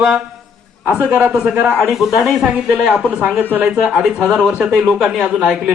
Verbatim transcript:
असं करा तसं करा आणि बुद्धानेही सांगितलेलं आहे आपण सांगत चालायचं. अडीच हजार वर्षातही लोकांनी अजून ऐकले